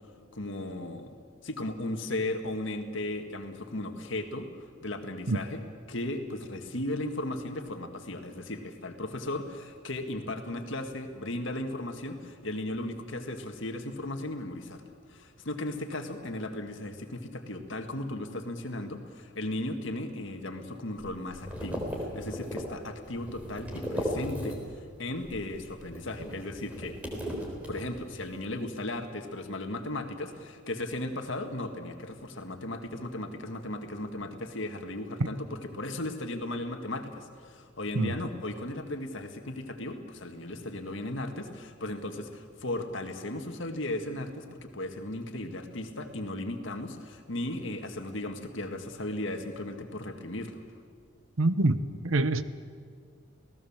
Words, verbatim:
como, sí, como un ser o un ente, llamémoslo como un objeto del aprendizaje que pues recibe la información de forma pasiva. Es decir, está el profesor que imparte una clase, brinda la información y el niño lo único que hace es recibir esa información y memorizarla. Sino que en este caso, en el aprendizaje significativo, tal como tú lo estás mencionando, el niño tiene, eh, llamémoslo como un rol más activo. Es decir, que está activo total y presente en eh, su aprendizaje. Es decir que, por ejemplo, si al niño le gusta el artes pero es malo en matemáticas, ¿qué se hacía en el pasado? No, tenía que reforzar matemáticas, matemáticas, matemáticas, matemáticas y dejar de dibujar tanto porque por eso le está yendo mal en matemáticas. Hoy en día no, hoy con el aprendizaje significativo, pues al niño le está yendo bien en artes, pues entonces fortalecemos sus habilidades en artes porque puede ser un increíble artista y no limitamos ni eh, hacemos, digamos, que pierda esas habilidades simplemente por reprimirlo. Mm, es